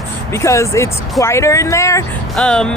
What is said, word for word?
because it's quieter in there. Um,